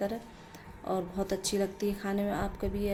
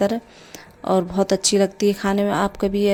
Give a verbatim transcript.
और बहुत अच्छी लगती है खाने में। आप कभी